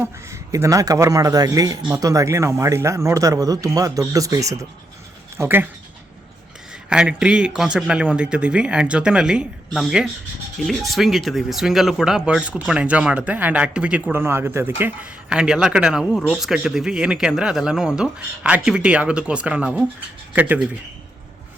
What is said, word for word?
ಇದನ್ನು ಕವರ್ ಮಾಡೋದಾಗಲಿ ಮತ್ತೊಂದಾಗಲಿ ನಾವು ಮಾಡಿಲ್ಲ. ನೋಡ್ತಾ ಇರ್ಬೋದು ತುಂಬ ದೊಡ್ಡ ಸ್ಪೇಸ್ ಇದು. ಓಕೆ, ಆ್ಯಂಡ್ ಟ್ರೀ ಕಾನ್ಸೆಪ್ಟ್ನಲ್ಲಿ ಒಂದು ಇಟ್ಟಿದ್ದೀವಿ. ಆ್ಯಂಡ್ ಜೊತೆಯಲ್ಲಿ ನಮಗೆ ಇಲ್ಲಿ ಸ್ವಿಂಗ್ ಇಟ್ಟಿದ್ದೀವಿ. ಸ್ವಿಂಗಲ್ಲೂ ಕೂಡ ಬರ್ಡ್ಸ್ ಕೂತ್ಕೊಂಡು ಎಂಜಾಯ್ ಮಾಡುತ್ತೆ ಆ್ಯಂಡ್ ಆ್ಯಕ್ಟಿವಿಟಿ ಕೂಡ ಆಗುತ್ತೆ ಅದಕ್ಕೆ. ಆ್ಯಂಡ್ ಎಲ್ಲ ಕಡೆ ನಾವು ರೋಪ್ಸ್ ಕಟ್ಟಿದ್ದೀವಿ. ಏನಕ್ಕೆ ಅಂದರೆ ಅದೆಲ್ಲನೂ ಒಂದು ಆ್ಯಕ್ಟಿವಿಟಿ ಆಗೋದಕ್ಕೋಸ್ಕರ ನಾವು ಕಟ್ಟಿದ್ದೀವಿ.